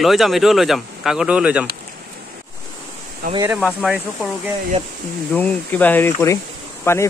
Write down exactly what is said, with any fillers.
লৈ যাম এটো লৈ যাম কাগজটো লৈ যাম আমি ইয়াতে মাছ মাৰিছো সৰুকে ইয়াত ডুং কিবা হেৰি কৰি পানী